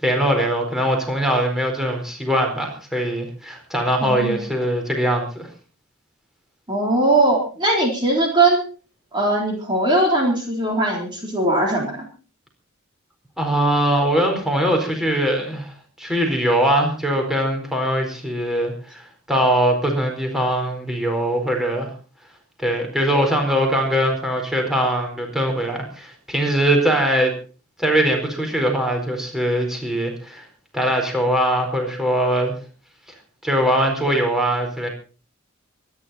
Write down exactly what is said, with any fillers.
联络联络，可能我从小就没有这种习惯吧，所以长大后也嗯，是这个样子。哦，那你平时跟呃你朋友他们出去的话，你们出去玩儿什么呀？啊，我跟朋友出去出去旅游啊，就跟朋友一起到不同的地方旅游，或者对，比如说我上周刚跟朋友去了趟伦敦回来，平时在在瑞典不出去的话，就是一起打打球啊，或者说就玩玩桌游啊之类的。